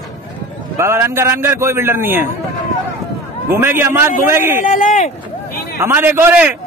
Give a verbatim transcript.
बाबा run कर run कर, कोई बिल्डर नहीं है। घूमेगी हमाद, घूमेगी हमाद, एक और है।